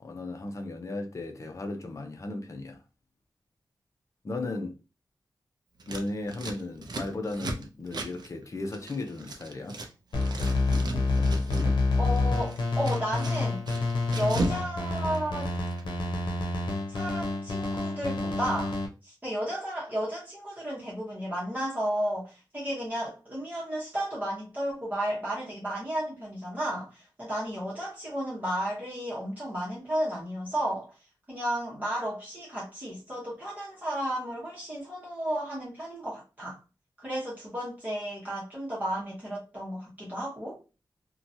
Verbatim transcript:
어, 너는 항상 연애할 때 대화를 좀 많이 하는 편이야. 너는 연애하면은 말보다는 늘 이렇게 뒤에서 챙겨주는 스타일이야? 어, 어, 나는 여자 사람 친구들보다 그러니까 여자 사람 여자 친구들은 대부분 이제 만나서 되게 그냥 의미 없는 수다도 많이 떨고 말 말을 되게 많이 하는 편이잖아. 근데 나는 여자치고는 말이 엄청 많은 편은 아니어서 그냥 말 없이 같이 있어도 편한 사람을 훨씬 선호하는 편인 것 같아. 그래서 두 번째가 좀 더 마음에 들었던 것 같기도 하고.